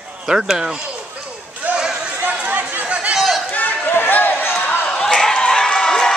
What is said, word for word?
Third down.